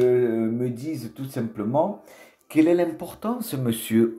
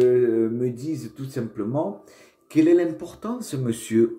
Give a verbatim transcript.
euh, me dise tout simplement quelle est l'importance, monsieur,